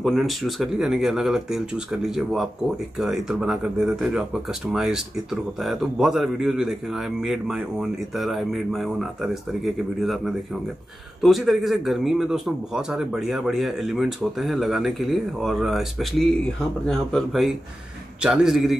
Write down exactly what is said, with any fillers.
Components choose कर लीजिए, यानी कि अलग अलग तेल चूज कर लीजिए, वो आपको एक इत्र बनाकर दे देते हैं जो आपका कस्टमाइज्ड इत्र होता है। तो बहुत सारे वीडियोस भी देखेंगे, आई मेड माई ओन इत्र, आई मेड माई ओन अतर, इस तरीके के वीडियोस आपने देखे होंगे। तो उसी तरीके से गर्मी में दोस्तों बहुत सारे बढ़िया बढ़िया एलिमेंट्स होते हैं लगाने के लिए, और स्पेशली यहाँ पर जहाँ पर भाई चालीस डिग्री